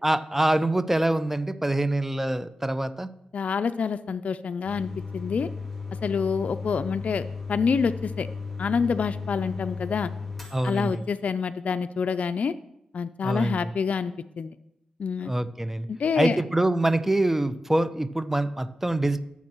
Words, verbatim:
ఆ ఆ అనుభూతి ఎలా ఉందండి పదిహేనేళ్ల తర్వాత? చాలా చాలా సంతోషంగా అనిపిచ్చింది. అసలు ఒక్కో అంటే కన్నీళ్ళొచ్చేసాయి. ఆనంద బాష్పాలంటాం కదా! అలా అవునండి. వచ్చేసాయన్నమాట దాన్ని చూడగానే. ఆహ్, చాలా అవునండి. హ్యాపీగా అనిపిచ్చింది. హ్మ్. ఓకేనండి. అంటే అయితే ఇప్పుడు మనకి ఫో ఇప్పుడు మన మొత్తం డిజి